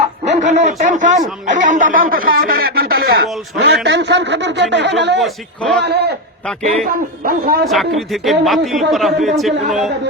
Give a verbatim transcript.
তাকে চাকরি থেকে বাতিল করা হয়েছে কোনো